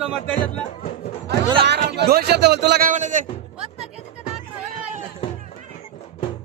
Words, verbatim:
दोन शब्द बोल, तुला काय म्हणायचंय?